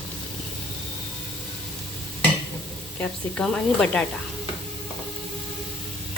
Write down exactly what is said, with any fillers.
Capsicum आणि बटाटा.